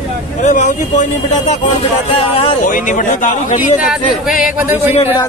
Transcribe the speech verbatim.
अरे बाबू जी कोई नहीं बिठाता, कौन बिठाता है यार? कोई नहीं बिठाता, गाड़ी खड़ी है, एक बंदे को